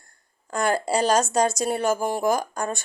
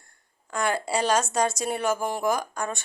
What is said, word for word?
আর এলাচ, দারচিনি, লবঙ্গ আরও